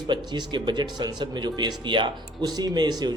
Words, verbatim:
पच्चीस के बजट संसद में जो पेश किया उसी में इस